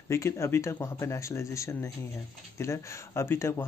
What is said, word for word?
लेकिन अभी तक वहाँ पे नेशनलाइजेशन नहीं है। क्लियर, अभी तक वहाँ